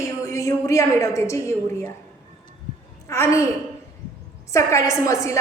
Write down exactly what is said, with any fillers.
Urea मिळवते, जी urea. आणि सकाळीच म्हशीला